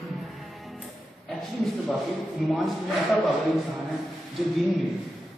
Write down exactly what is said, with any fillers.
actually mister बाकी हिमांशु में ऐसा पागल इंसान है जो दिन में